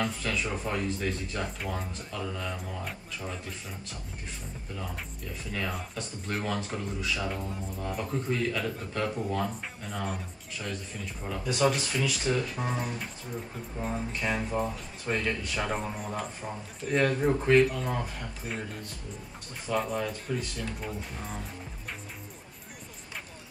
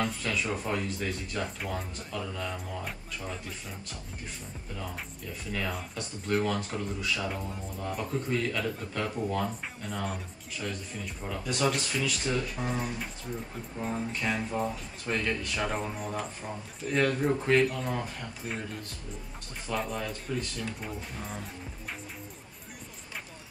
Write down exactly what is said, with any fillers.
I'm not sure if I use these exact ones. I don't know, I might try a different, something different. But um, yeah, for now, that's the blue one. It's got a little shadow and all that. I'll quickly edit the purple one and um, show you the finished product. Yeah, so I just finished it. Um, it's a real quick one. Canva. That's where you get your shadow and all that from. But yeah, real quick. I don't know how clear it is, but it's a flat layer. It's pretty simple. Um,